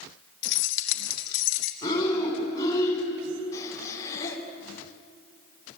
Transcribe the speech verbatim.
(no speech)